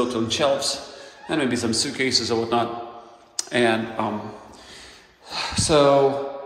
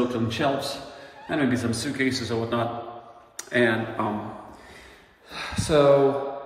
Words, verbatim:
on shelves and maybe some suitcases or whatnot. And um, so